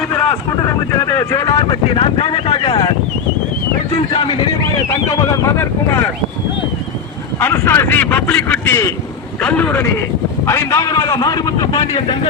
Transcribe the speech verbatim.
செயலாளர் பற்றி நான்காவதாக சாமி நினைவாக தங்கமகன் மதர்குமார் அனுசாசி பப்ளிக்குட்டி கல்லூரணி ஐந்தாவதாக மாரிமுத்து பாண்டியன் தங்க